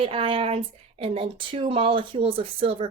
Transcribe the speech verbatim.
ions, and then two molecules of silver